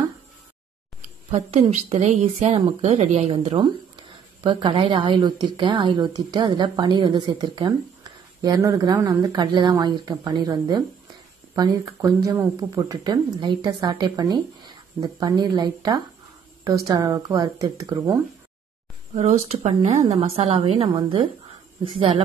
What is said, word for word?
பத்து நிமிஷத்துல ஈஸியா நமக்கு ரெடி ஆகி வந்துடும். இப்போ கடாயில ஆயில் ஊற்றிருக்கேன். ஆயில் ஊற்றிட்டு அதில் பன்னீர் வந்து சேர்த்துருக்கேன். இரநூறு கிராம் நான் வந்து கடையில் தான் வாங்கியிருக்கேன் பன்னீர் வந்து. பன்னீருக்கு கொஞ்சமாக உப்பு போட்டுட்டு லைட்டாக சாட்டே பண்ணி அந்த பன்னீர் லைட்டாக டோஸ்ட் ஆகிற அளவுக்கு வறுத்து எடுத்துக்கிடுவோம். ரோஸ்ட் பண்ண அந்த மசாலாவையும் நம்ம வந்து மிக்ஸி ஜாரில்